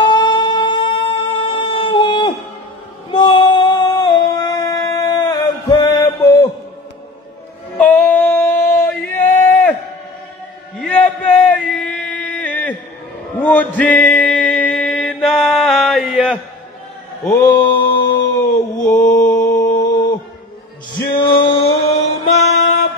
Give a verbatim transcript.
Udinaya, oh, oh, Juma.